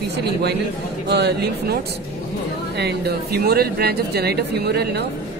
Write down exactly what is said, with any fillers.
Facial inguinal uh, lymph nodes and uh, femoral branch of genital femoral nerve